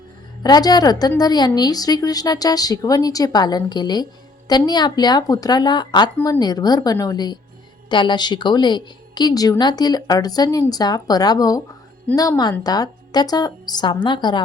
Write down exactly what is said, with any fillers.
राजा रतनधर यांनी श्रीकृष्णाच्या शिकवणीचे पालन केले. त्यांनी आपल्या पुत्राला आत्मनिर्भर बनवले. त्याला शिकवले की जीवनातील अडचणींचा पराभव न मानता त्याचा सामना करावा.